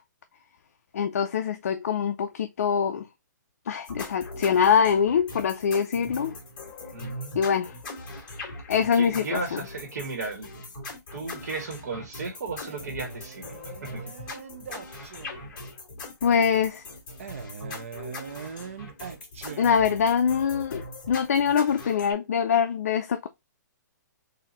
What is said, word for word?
Entonces estoy como un poquito ay, decepcionada de mí, por así decirlo. Mm. Y bueno, esa es mi situación. ¿Qué vas a hacer? Es que mira, ¿tú quieres un consejo o solo querías decir? Pues la verdad no, no he tenido la oportunidad de hablar de esto con